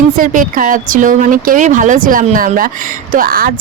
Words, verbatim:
প্রিন্সের পেট খারাপ ছিল, মানে কেউই ভালো ছিলাম না আমরা। তো আজ